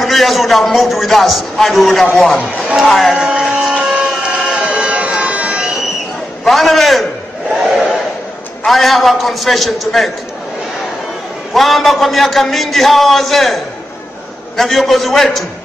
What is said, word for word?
players would have moved with us and we would have won. I admit. Barnabas, I have a confession to make. Kwamba kwa miaka mingi hawa wazee na viongozi wetu